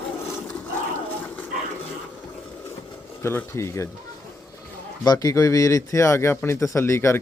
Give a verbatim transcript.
ਚਲੋ ਠੀਕ ਹੈ ਜੀ। ਬਾਕੀ ਕੋਈ ਵੀਰ ਇੱਥੇ ਆ ਗਿਆ ਆਪਣੀ ਤਸੱਲੀ ਕਰਕੇ